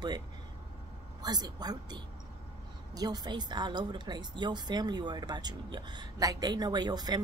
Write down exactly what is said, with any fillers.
but was it worth it? Your face all over the place. Your family worried about you. Like, they know where your family